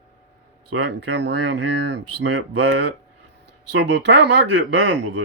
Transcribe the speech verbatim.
So I can come around here and snip that. So by the time I get done with